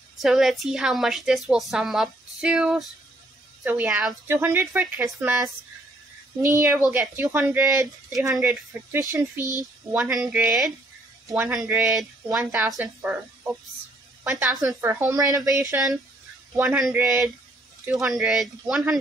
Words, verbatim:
So let's see how much this will sum up to. So we have two hundred for Christmas. New Year will get two hundred, three hundred for tuition fee, one hundred, one hundred, one thousand for, oops, one thousand for home renovation, one hundred, two hundred, one hundred.